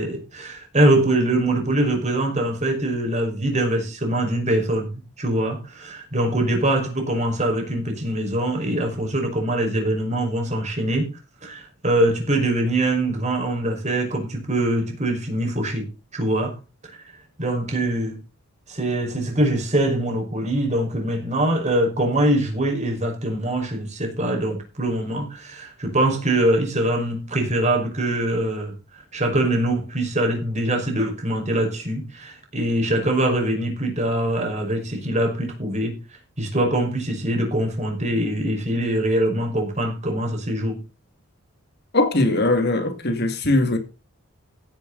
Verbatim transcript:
Elle repré- le Monopoly représente en fait euh, la vie d'investissement d'une personne, tu vois. Donc au départ, tu peux commencer avec une petite maison et à fonction de comment les événements vont s'enchaîner, euh, tu peux devenir un grand homme d'affaires comme tu peux, tu peux finir fauché, tu vois. Donc euh, c'est, c'est ce que je sais de Monopoly. Donc maintenant, euh, comment y jouer exactement, je ne sais pas. Donc pour le moment, je pense que, euh, il sera préférable que euh, chacun de nous puisse aller déjà se documenter là-dessus et chacun va revenir plus tard avec ce qu'il a pu trouver, histoire qu'on puisse essayer de confronter et essayer de réellement comprendre comment ça se joue. Ok, euh, ok, je suis.